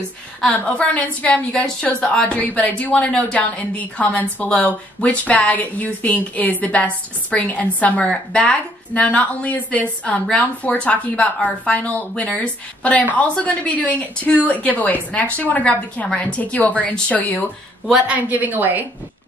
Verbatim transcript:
Um, over on Instagram, you guys chose the Audrey, but I do want to know down in the comments below which bag you think is the best spring and summer bag. Now, not only is this um, round four talking about our final winners, but I am also going to be doing two giveaways. And I actually want to grab the camera and take you over and show you what I'm giving away.